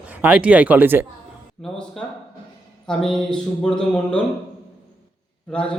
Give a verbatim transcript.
ITI কলেজে। নমস্কার, আমি সুব্রত মণ্ডল, রাজ